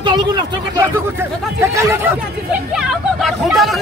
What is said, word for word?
ତଳକୁ ନଷ୍ଟ କରିଦେଲା